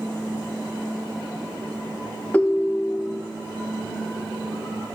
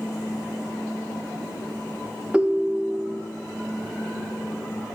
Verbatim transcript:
(no speech)